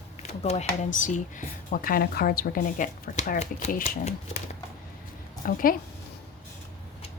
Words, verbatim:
we'll go ahead and see what kind of cards we're going to get for clarification. Okay.